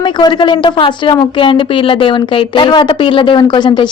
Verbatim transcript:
మీ కోరికలు ఏంటో ఫాస్ట్ గా మొక్కేయండి పీర్ల దేవునికి అయితే. తర్వాత పీర్ల దేవుని కోసం తెచ్చి